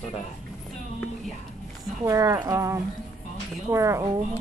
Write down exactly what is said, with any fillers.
square um square oval.